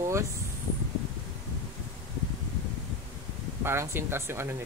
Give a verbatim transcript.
Parang sintas yung ano nila.